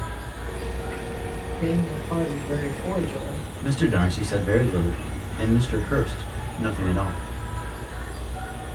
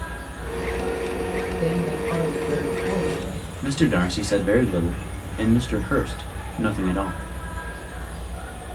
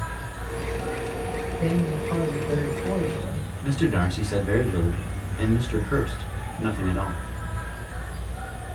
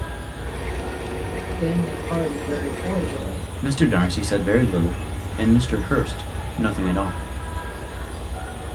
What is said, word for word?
Mister Darcy said very little, and Mister Hurst nothing at all.